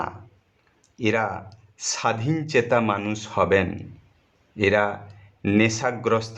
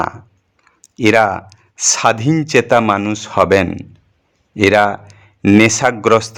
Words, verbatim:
এরা স্বাধীন চেতা মানুষ হবেন। এরা নেশাগ্রস্ত